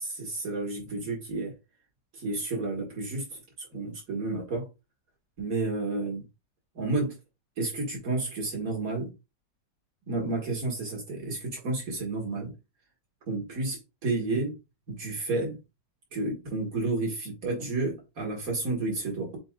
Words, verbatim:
c'est c'est la logique de Dieu qui est, qui est sur la, la plus juste, ce, qu'on- ce que nous, on n'a pas. Mais euh, en mode, est-ce que tu penses que c'est normal? Ma, ma question, c'était ça, c'était, est-ce que tu penses que c'est normal qu'on puisse payer du fait que qu'on glorifie pas Dieu à la façon dont il se doit?